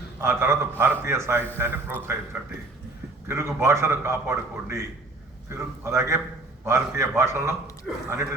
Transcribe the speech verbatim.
ఆ తర్వాత భారతీయ సాహిత్యాన్ని ప్రోత్సహించండి, తెలుగు భాషను కాపాడుకోండి, తెలుగు అలాగే భారతీయ భాషల్లో అన్నిటి